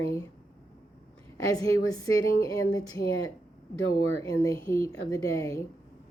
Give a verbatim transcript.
As he was sitting in the tent door in the heat of the day,